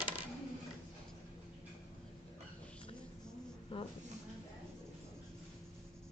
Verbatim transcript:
Oh.